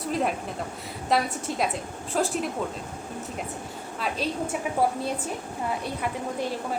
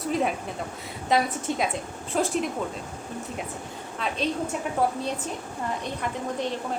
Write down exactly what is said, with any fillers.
চুড়িদার কিনে দাও। তা আমি বলছি ঠিক আছে, ষষ্ঠীতে পরবে, ঠিক আছে। আর এই হচ্ছে একটা টপ নিয়েছি, এই হাতের মধ্যে এইরকম